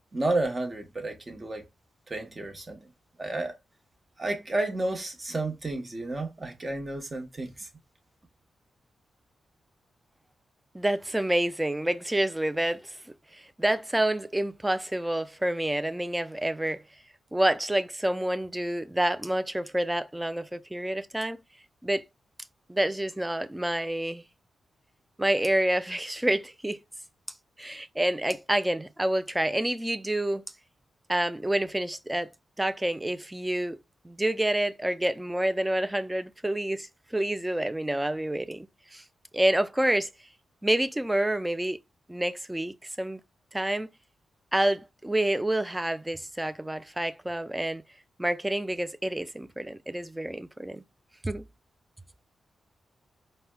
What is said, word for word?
Not a hundred, but I can do like twenty or something. I I I, I know s- some things, you know. I I know some things. That's amazing. Like seriously, that's that sounds impossible for me. I don't think I've ever watched like someone do that much or for that long of a period of time. But that's just not my my area of expertise. And I, again, I will try. And if you do, um, when you finish uh, talking, if you do get it or get more than one hundred, please, please do let me know. I'll be waiting. And of course, maybe tomorrow or maybe next week sometime, I'll we will have this talk about Fight Club and marketing because it is important. It is very important.